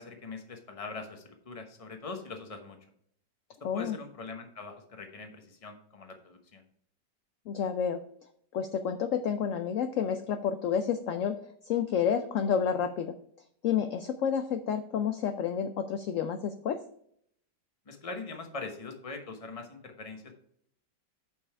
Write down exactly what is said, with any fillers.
hacer que mezcles palabras o estructuras, sobre todo si los usas mucho. Esto puede ser Oh, un problema en trabajos que requieren precisión, como la traducción. ya veo. Pues te cuento que tengo una amiga que mezcla portugués y español sin querer cuando habla rápido. Dime, ¿eso puede afectar cómo se aprenden otros idiomas después? Mezclar idiomas parecidos puede causar más interferencias